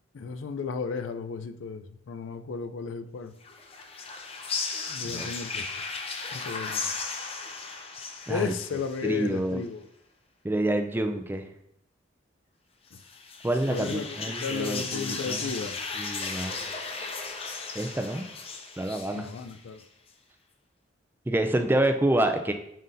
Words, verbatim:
Esos son de las orejas, los huesitos de eso, pero no me acuerdo cuál es el cuarto. Ese la pegué del trigo. Mira ya el yunque. ¿Cuál es la capital? Esta, ¿no? La La Habana. ¿Y que Santiago de Cuba? ¿Qué?